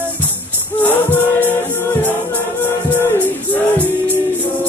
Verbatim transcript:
Ama Yesu ya baba na Israeli.